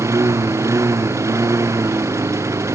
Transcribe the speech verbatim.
(no speech)